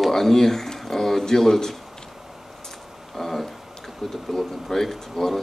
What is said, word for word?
Они делают какой-то пилотный проект в Воронеже.